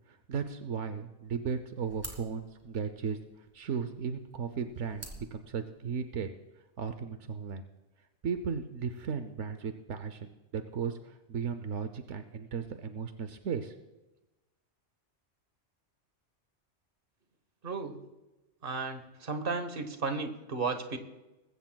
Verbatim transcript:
That's why debates over phones, gadgets, shoes, even coffee brands become such heated arguments online. People defend brands with passion that goes beyond logic and enters the emotional space. True. And sometimes it's funny to watch people